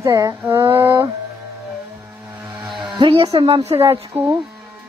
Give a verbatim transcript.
Uh, Priniesem vám sedačku.